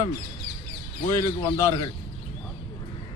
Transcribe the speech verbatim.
கோயிலுக்கு வந்தார்கள்.